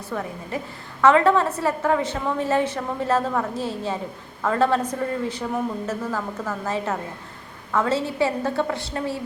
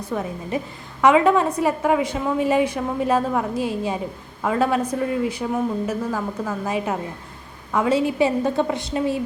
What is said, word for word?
പറയുന്നുണ്ട്. അവളുടെ മനസ്സിൽ എത്ര വിഷമമില്ല വിഷമമില്ല എന്ന് പറഞ്ഞു കഴിഞ്ഞാലും അവളുടെ മനസ്സിലൊരു വിഷമം ഉണ്ടെന്ന് നമുക്ക് നന്നായിട്ട് അറിയാം. അവളിനിയിപ്പോൾ എന്തൊക്കെ പ്രശ്നം ഈ